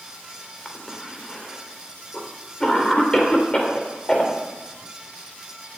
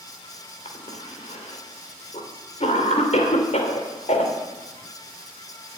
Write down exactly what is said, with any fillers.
(no speech)